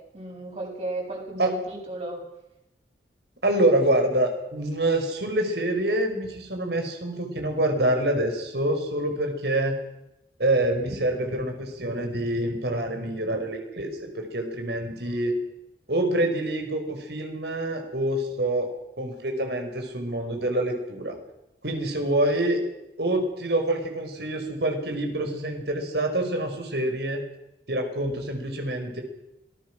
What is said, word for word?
mm, qualche, qualche buon Ah, titolo. allora, guarda, mh, sulle serie mi ci sono messo un pochino a guardarle adesso solo perché eh, mi serve per una questione di imparare a migliorare l'inglese, perché altrimenti o prediligo film o sto completamente sul mondo della lettura. Quindi se vuoi o ti do qualche consiglio su qualche libro se sei interessato, o se no su serie ti racconto semplicemente.